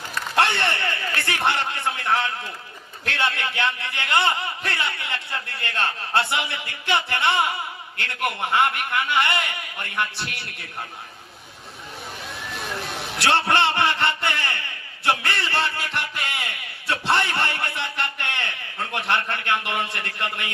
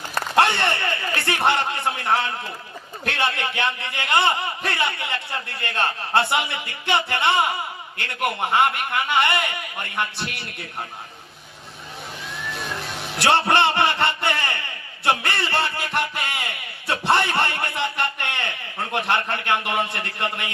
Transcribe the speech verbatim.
इसी भारत के संविधान को फिर आके ज्ञान दीजिएगा, फिर आके लेक्चर दीजिएगा। असल में दिक्कत है ना, इनको वहां भी खाना है और यहाँ छीन के खाना है। जो अपना अपना खाते हैं, जो मिल बांट के खाते हैं, जो भाई भाई के साथ खाते हैं, उनको झारखंड के आंदोलन से दिक्कत नहीं है।